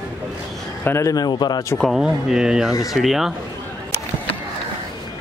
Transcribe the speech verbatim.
finally मैं ऊपर आ चुका हूँ, ये यहाँ की सीढ़ियाँ